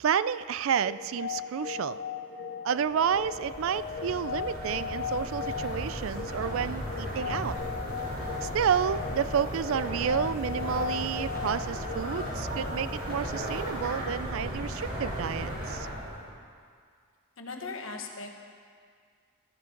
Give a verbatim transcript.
Planning ahead seems crucial. Otherwise, it might feel limiting in social situations or when eating out. Still, the focus on real, minimally processed foods could make it more sustainable than highly restrictive diets. Another aspect